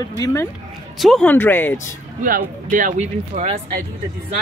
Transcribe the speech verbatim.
Women. two hundred. We are, they are weaving for us. I do the design.